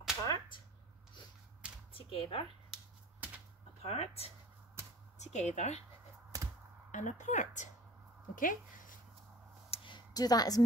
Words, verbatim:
apart, together, apart, together, and apart. Okay? Do that as